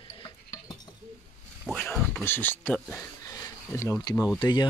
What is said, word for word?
Bueno, pues esta es la última botella.